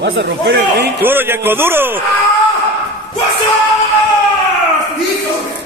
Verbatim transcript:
Vas a romper el ring. Duro, Yeco, duro.